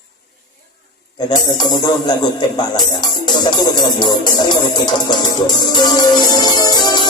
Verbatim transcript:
Kadang kemudian lagu tempala ya. Kita tunggu dengan dua, tapi mau kita